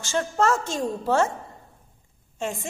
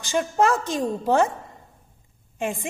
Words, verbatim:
अक्षर प के ऊपर ऐसे